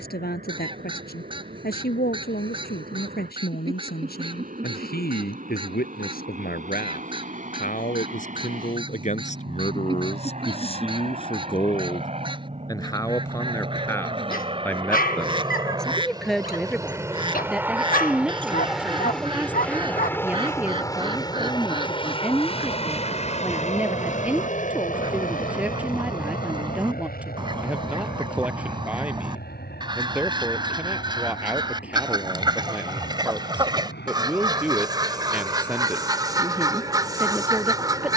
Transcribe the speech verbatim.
must have answered that question as she walked along the street in the fresh morning sunshine. And he is witness of my wrath, how it was kindled against murderers who sue for gold, and how upon their path I met them. Suddenly occurred to everybody that they had seen nobody outside for the last hour. The idea that God would call me to be any Christian when I never had anything at all to do with the church in my life, and I don't want to. I have not the collection by me, and therefore cannot draw out a catalogue of my own parts, but will do it and send it. Mm-hmm, said Matilda, but